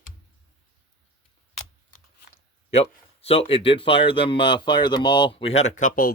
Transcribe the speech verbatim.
Yep. So it did fire them, uh, fire them all. We had a couple